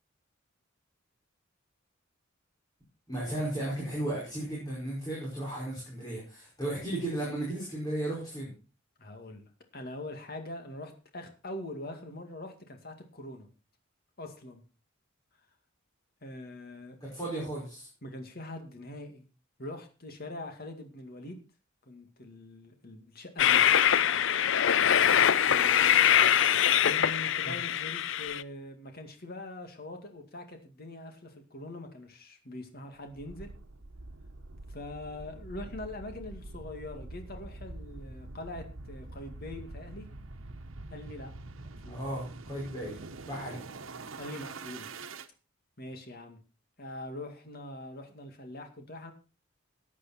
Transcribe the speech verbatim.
ما فعلا في اماكن حلوه كتير جدا ان انت تقدر تروح على اسكندريه. طب احكي لي كده، لما جيت اسكندريه رحت فين؟ هقول لك، انا اول حاجه انا رحت أخ... اول واخر مره رحت كان ساعه الكورونا اصلا. آه... كانت فاضيه خالص. ما كانش في حد نهائي. رحت شارع خالد بن الوليد. كنت ال... الشقه ببلاش. وكمان نزلت. آه، ما كانش في بقى شواطئ وبتاع، كانت الدنيا قافله في الكورونا، ما كانوش بيسمحوا لحد ينزل. فروحنا الاماكن الصغيره. جيت اروح ال- قلعه قايتباي بتهيألي. قال لي لا مقفوله. اه طيب باقي بحري. قال لي مقفوله. ماشي يا عم. آه، رحنا رحنا الفلاح. كنت رايح